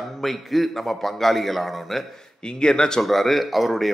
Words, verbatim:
நன்மைக்கு நம்ம பங்காளிகளானோன்னு இங்க என்ன சொல்றாரு, அவருடைய